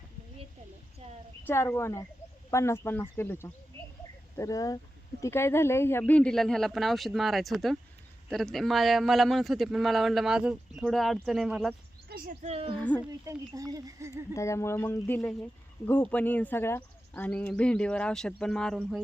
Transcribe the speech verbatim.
चार गोण्या पन्नास पन्नास किलोच्या. तर ती काय झालं ह्या भेंडीला ह्याला पण औषध मारायचं होतं. तर ते माझ्या मला म्हणत होते पण मला म्हणलं माझं थोडं अडचण आहे मलाच त्याच्यामुळं मग दिलं हे. गहू पण येईन सगळा आणि भेंडीवर औषध पण मारून होईल.